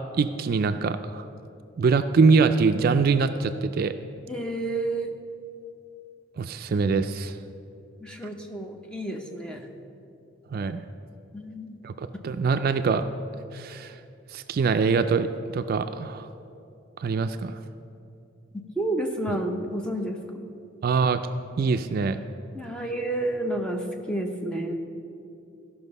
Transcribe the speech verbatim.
一気になんかブラックミラーっていうジャンルになっちゃってて、えー、おすすめです。面白そう。いいですね。はい。よかったらな何か好きな映画ととかありますか？キングスマンご存知ですか？ああ、いいですね。ああいうのが好きですね。